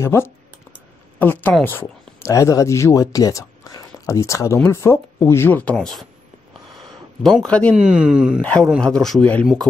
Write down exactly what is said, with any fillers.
يهبط للطرونسفو. هذا غادي يجيو هاد الثلاثه غادي يتخاذوا من الفوق ويجيو للطرونسفو. دونك غادي نحاولوا نهضروا شويه على المكون